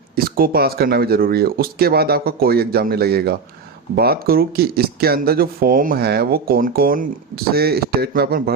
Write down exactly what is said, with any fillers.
इसको पास करना भी ज़रूरी है, उसके बाद आपका कोई एग्ज़ाम नहीं लगेगा। बात करूँ कि इसके अंदर जो फॉर्म है वो कौन कौन से स्टेट में अपन भर